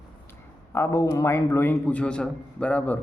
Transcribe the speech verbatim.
આ બહુ mind blowing પૂછ્યો છે, બરાબર.